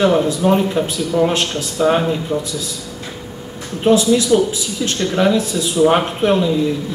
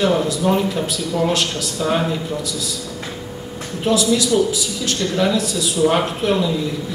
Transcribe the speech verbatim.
raznolika psihološka stanja i procesa. U tom smislu, psihičke granice su aktuelne i